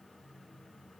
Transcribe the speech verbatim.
(no speech)